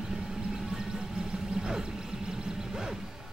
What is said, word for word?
(no speech)